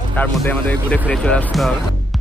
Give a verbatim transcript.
তার মধ্যে আমাদের ঘুরে ফিরে চলে আসতে হবে।